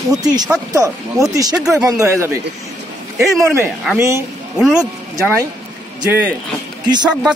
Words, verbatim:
অতি সত্বর অতি শীঘ্রই বন্ধ হয়ে যাবে। এই মর্মে আমি অনুরোধ জানাই যে কৃষক